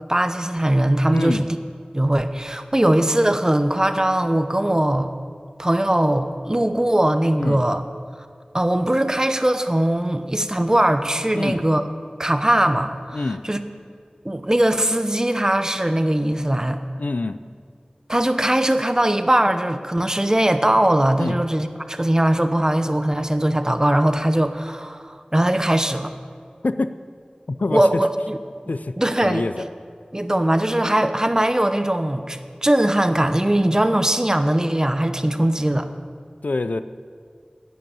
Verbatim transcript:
巴基斯坦人，他们就是第嗯。一学会。我有一次很夸张，我跟我朋友路过那嗯个，呃，我们不是开车从伊斯坦布尔去那嗯个卡帕嘛，嗯就是嗯那个司机他是那个伊斯兰，嗯他就开车开到一半儿，就是可能时间也到了，他就嗯直接把车停下来说不好意思，我可能要先做一下祷告，然后他就，然后他就开始了。嗯，我去，我我这是什么意对，思？你懂吗？就是还还蛮有那种震撼感的，因为你知道那种信仰的力量还是挺冲击的。对对，